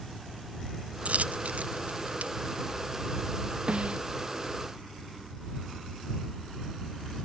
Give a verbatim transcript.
(no speech)